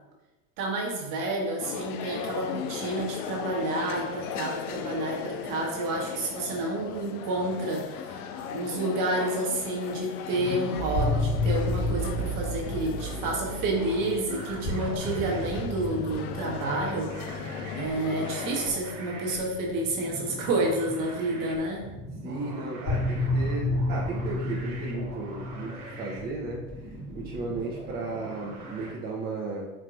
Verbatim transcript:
Tá mais velho, assim, tem aquela rotina de trabalhar, ir pra casa, trabalhar, ir pra casa. Eu acho que se você não encontra uns lugares assim de ter um hobby, de ter alguma coisa para fazer que te faça feliz e que te motive além do, do trabalho, é difícil ser uma pessoa feliz sem essas coisas na vida, né? Sim, não. Ah, tem que ter. Ah, tem que ter o quê? Não tem muito, muito o que fazer, né? Ultimamente, para meio que dar uma